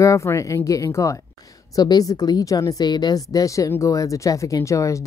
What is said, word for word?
girlfriend and getting caught. So basically, he trying to say that's that shouldn't go as a trafficking charge.